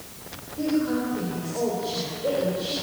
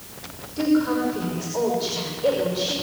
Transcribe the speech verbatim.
Do copies or check it